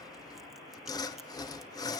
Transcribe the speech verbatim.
(no speech)